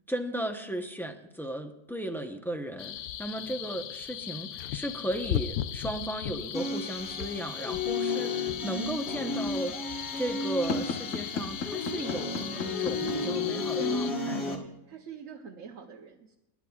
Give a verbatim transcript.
真的是选择对了一个人，那么这个事情是可以双方有一个互相滋养，然后是能够见到这个世界上它是有这么一种比较美好的状态的。他是一个很美好的人。